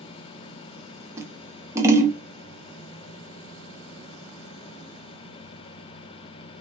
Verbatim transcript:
(no speech)